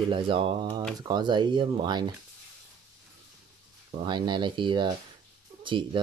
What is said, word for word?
Thì là do có giấy bảo hành này. Bảo hành này là thì là chị